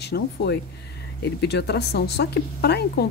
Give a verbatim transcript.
Não foi. Ele pediu tração. Só que para encontrar